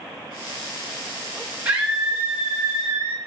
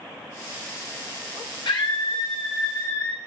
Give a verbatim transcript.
(no speech)